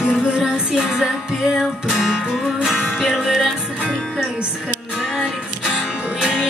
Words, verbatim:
Первый раз я запел про любовь, первый раз отрекаюсь скандалить.